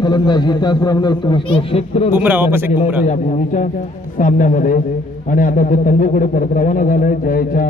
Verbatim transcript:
फलंदाजी त्याचप्रमाणे उत्कृष्ट क्षेत्र बुमरा वापस एक बुमरा या भूमीच्या सामन्यामध्ये आणि आता तो तंबूकडे परत रवाना झालाय जयच्या